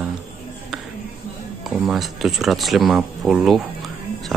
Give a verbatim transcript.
koma tujuh ratus lima puluh